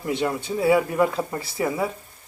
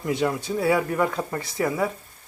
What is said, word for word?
katmayacağım için eğer biber katmak isteyenler